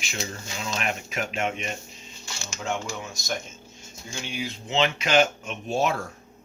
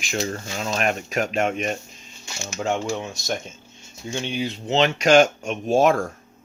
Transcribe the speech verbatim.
sugar. I don't have it cupped out yet, uh, but I will in a second. You're going to use one cup of water